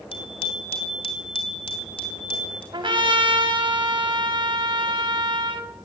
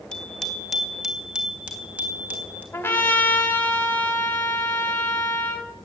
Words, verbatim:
(no speech)